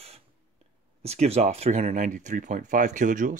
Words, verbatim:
This gives off three hundred ninety-three point five kilojoules.